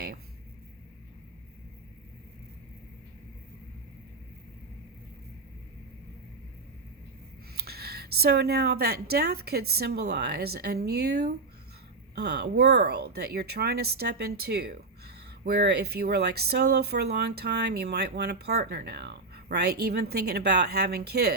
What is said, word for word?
So now that death could symbolize a new uh, world that you're trying to step into, where if you were like solo for a long time, you might want a partner now, right? Even thinking about having kids.